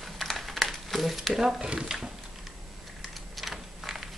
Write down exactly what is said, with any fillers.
lift it up.